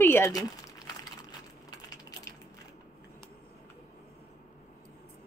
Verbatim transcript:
यार